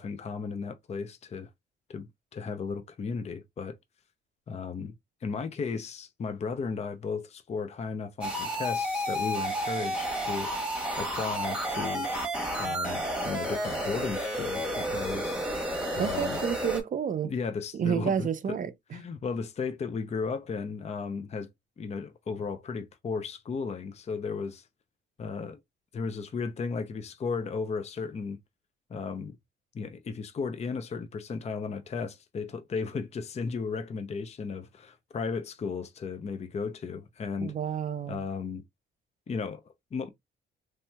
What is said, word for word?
uncommon in that place to to to have a little community. But um, in my case, my brother and I both scored high enough on some tests that we were encouraged to apply to um, you know, different building schools. That's actually pretty cool. Yeah, the, you the, guys are smart. The, well, the state that we grew up in um, has, you know, overall pretty poor schooling. So there was uh, there was this weird thing, like if you scored over a certain, um, you know, if you scored in a certain percentile on a test, they t- they would just send you a recommendation of private schools to maybe go to. And wow. um, you know, m-